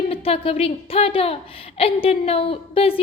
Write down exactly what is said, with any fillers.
የምታከብሪኝ ታዲያ እንደነው በዚህ